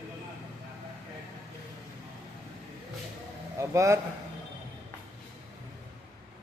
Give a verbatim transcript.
আবার